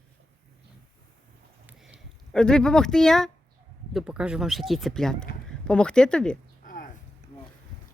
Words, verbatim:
Тобі допомогти я? Ду покажу вам ще ті цеплята. Помогти тобі?